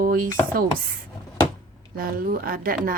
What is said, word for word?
soy sauce. Lalu ada